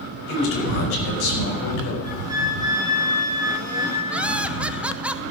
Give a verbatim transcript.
He was too hard, she never smiled.